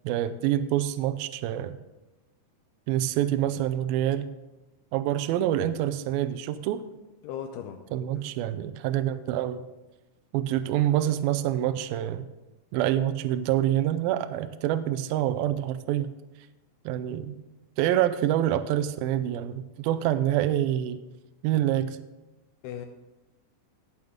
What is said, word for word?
يعني تيجي تبص ماتش بين السيتي مثلا والريال، أو برشلونة والإنتر السنة دي، شفته؟ اه طبعا. كان ماتش يعني حاجة جامدة أوي. وتقوم باصص مثلا ماتش لأي ماتش في الدوري هنا، لا اختلاف بين السماء والأرض حرفيا. يعني انت ايه رأيك في دوري الأبطال السنة دي؟ يعني تتوقع النهائي مين اللي هيكسب؟